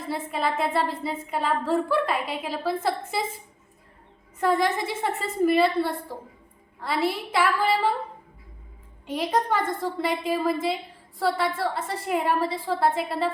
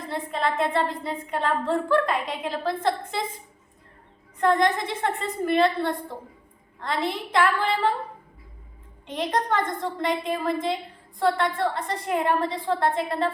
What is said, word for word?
Business केला, त्याचा business केला, भरपूर काय काय केलं, पण सक्सेस सहजासहजी सक्सेस मिळत नसतो. आणि त्यामुळे मग एकच माझं स्वप्न आहे, ते म्हणजे स्वतःचं असं शहरामध्ये स्वतःचं एखादा